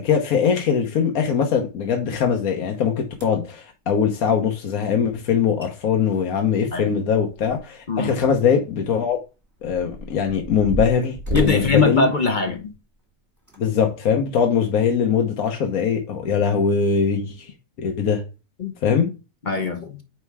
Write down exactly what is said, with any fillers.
كده في اخر الفيلم، اخر مثلا بجد خمس دقايق، يعني انت ممكن تقعد اول ساعه ونص زهقان من الفيلم وقرفان ويا عم ايه الفيلم ايوه. ده وبتاع. اخر مم. خمس دقايق بتقعد آه، يعني منبهر يبدا يفهمك بقى ومزبهل. كل حاجه. بالظبط فاهم، بتقعد مزبهل لمده عشر دقايق، أه، يا لهوي ايه ده، فاهم. ايوه.